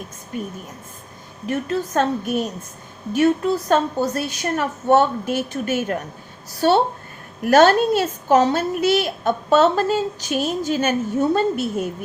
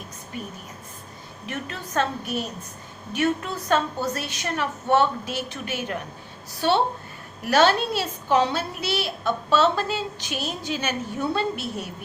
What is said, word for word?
experience, due to some gains, due to some possession of work day-to-day run. So, learning is commonly a permanent change in a human behavior